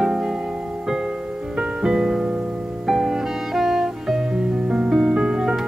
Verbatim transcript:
(no speech)